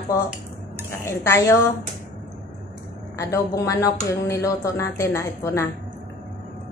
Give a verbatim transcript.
Po, kain tayo. Adobong manok yung niluto natin na ito na.